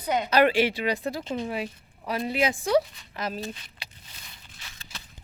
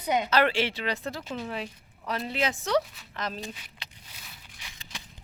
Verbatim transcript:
আৰু এইটো ৰাস্তাটো কোনো নাই, অনলি আছো আমি।